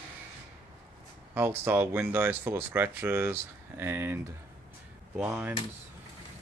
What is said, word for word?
Old style windows full of scratches and blinds.